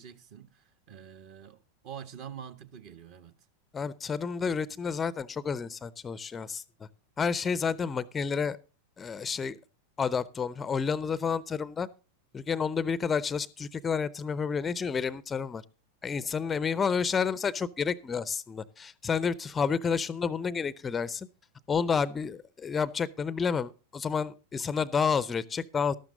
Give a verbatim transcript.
edeceksin. Ee, o açıdan mantıklı geliyor, evet. Abi tarımda, üretimde zaten çok az insan çalışıyor aslında. Her şey zaten makinelere e, şey adapte olmuş. Hollanda'da falan tarımda Türkiye'nin onda biri kadar çalışıp Türkiye kadar yatırım yapabiliyor. Ne? Çünkü verimli tarım var. Yani insanın emeği falan öyle şeylerde mesela çok gerekmiyor aslında. Sen de bir fabrikada şunda bunda gerekiyor dersin. Onu da abi yapacaklarını bilemem. O zaman insanlar daha az üretecek, daha